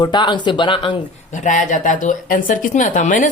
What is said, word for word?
छोटा अंक से बड़ा अंक घटाया जाता है तो आंसर किस में आता है? माइनस